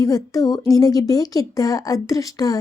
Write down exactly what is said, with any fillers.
ಇವತ್ತು ನಿನಗೆ ಬೇಕಿದ್ದ ಅದೃಷ್ಟ